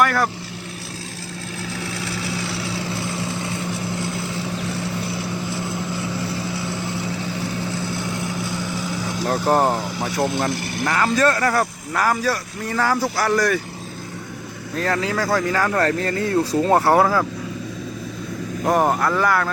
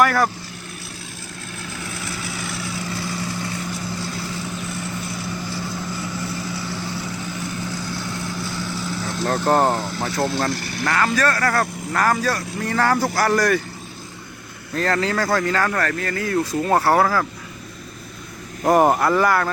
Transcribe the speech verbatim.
น้อยครับแล้วก็มาชมกันน้ำเยอะนะครับน้ำเยอะมีน้ำทุกอันเลยมีอันนี้ไม่ค่อยมีน้ำเท่าไหร่มีอันนี้อยู่สูงกว่าเขานะครับก็อันล่างนะ